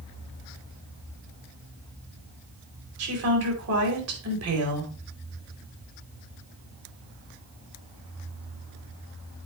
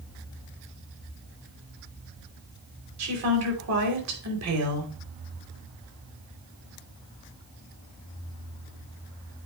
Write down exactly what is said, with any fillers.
She found her quiet and pale.